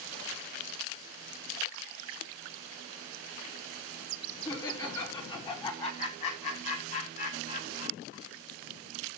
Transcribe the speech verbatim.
(no speech)